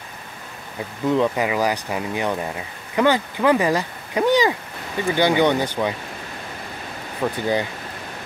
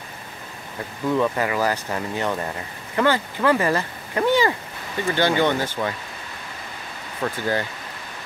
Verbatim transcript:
I blew up at her last time and yelled at her. Come on, come on, Bella. Come here. I think we're done going this way for today.